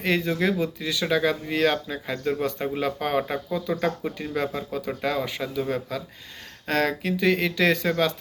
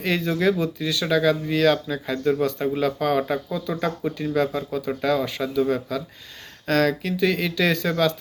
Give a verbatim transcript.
এই যুগে বত্রিশশো টাকা দিয়ে আপনার খাদ্যের বস্তাগুলো পাওয়াটা কতটা কঠিন ব্যাপার, কতটা অসাধ্য ব্যাপার, কিন্তু এটা এসে বাস্তব